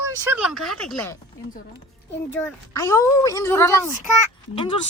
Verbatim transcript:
soir lang ka hatik le. Injur. Injur. Ayo, injur lang. Injur